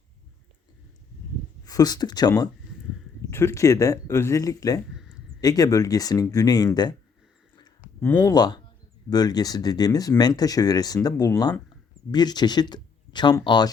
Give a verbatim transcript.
Fıstık çamı Türkiye'de özellikle Ege bölgesinin güneyinde Muğla bölgesi dediğimiz Menteşe yöresinde bulunan bir çeşit çam ağaç